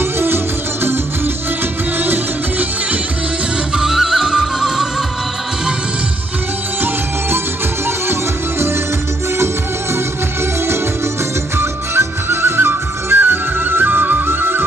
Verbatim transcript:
(no speech)